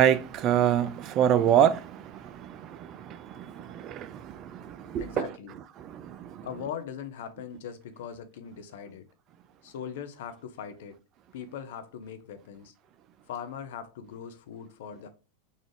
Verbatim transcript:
like uh, for a war. Exactly. A war doesn't happen just because a king decided. Soldiers have to fight it. People have to make weapons. Farmers have to grow food for the